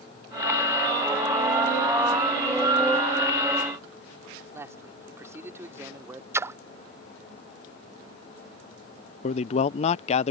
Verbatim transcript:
Lastly, he proceeded to examine where... where they dwelt not gathered